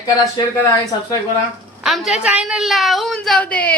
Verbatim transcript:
करा, शेअर करा आणि सबस्क्राईब करा आमच्या चॅनलला. होऊन जाऊ दे.